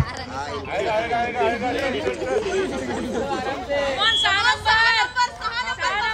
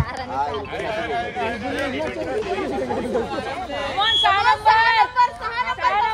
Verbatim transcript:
कौन सा